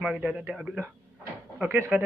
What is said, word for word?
Mari dah ada aduk dah. Okey, sekadar